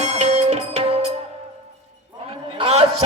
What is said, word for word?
आज